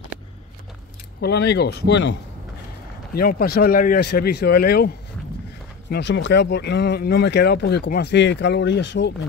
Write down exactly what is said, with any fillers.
Hola amigos, bueno, ya hemos pasado el área de servicio de Leo. Nos hemos quedado por, no, no me he quedado porque como hace calor y eso, me